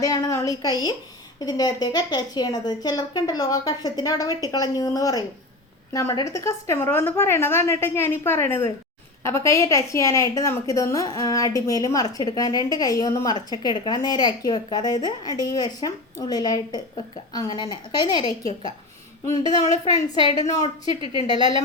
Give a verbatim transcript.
അതാണ് നമ്മൾ ഈ കൈ ഇതിൻ്റെ അകത്തേക്ക് അറ്റാച്ച് ചെയ്യണത്. ചിലർക്കുണ്ടല്ലോ ആ കഷത്തിൻ്റെ അവിടെ വെട്ടിക്കളഞ്ഞു എന്ന് പറയും. നമ്മുടെ അടുത്ത് കസ്റ്റമർ വന്ന് പറയണതാണ് കേട്ടോ ഞാനീ പറയണത്. അപ്പോൾ കൈ അറ്റാച്ച് ചെയ്യാനായിട്ട് നമുക്കിതൊന്ന് അടിമേൽ മറിച്ചെടുക്കണം. രണ്ട് കൈ ഒന്ന് മറിച്ചൊക്കെ എടുക്കണം. നേരാക്കി വെക്കുക, അതായത് അടിവശം ഉള്ളിലായിട്ട് വെക്കുക. അങ്ങനെ തന്നെ കൈ നേരാക്കി വെക്കുക. എന്നിട്ട് നമ്മൾ ഫ്രണ്ട് സൈഡ് നോട്ട്സ് ഇട്ടിട്ടുണ്ടല്ലോ, അല്ല